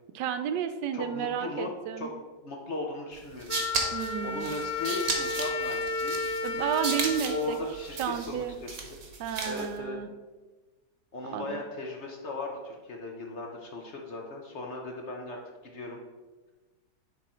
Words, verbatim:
Kendi mesleğini de Çok merak mutlu mu? ettim. Çok mutlu olduğunu düşünmüyorum. Onun Hımm. mesleği inşaat mühendisliği. A, benim O meslek orada bir şirket şantiye. kurmak istemişti. He. Evet, evet. Onun Anladım. bayağı tecrübesi de vardı Türkiye'de. Yıllardır çalışıyordu zaten. Sonra dedi ben de artık gidiyorum.